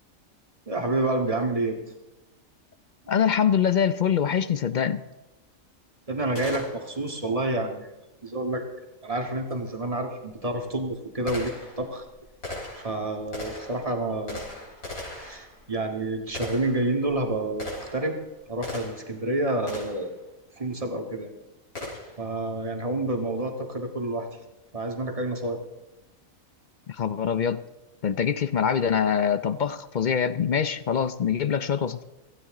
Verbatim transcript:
يا حبيب قلبي عامل ايه؟ انا الحمد لله زي الفل، وحشني صدقني. يا ابني انا جاي لك مخصوص والله يعني. عايز اقول لك، انا عارف ان انت من زمان عارف بتعرف تطبخ وكده وليك في الطبخ. فبصراحة انا يعني الشهرين الجايين دول هبقى مغترب، هروح اسكندرية في مسابقة وكده. فيعني هقوم بموضوع الطبخ ده كله لوحدي، فعايز منك اي نصايح. يا خبر ابيض! ده انت جيت لي في ملعبي، ده انا طباخ فظيع يا ابني. ماشي خلاص، نجيب لك شويه وصفات